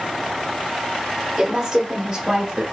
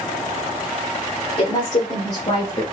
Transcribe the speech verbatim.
It must have been his wife who